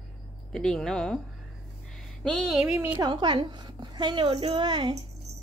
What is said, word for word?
กระดิ่งหนูนี่พี่มีของขวัญให้หนูด้วย